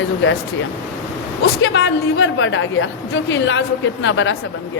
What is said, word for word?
जो गैस थी। उसके बाद लीवर बर्ड आ गया जो कि इलाज को कितना बड़ा सा बन गया।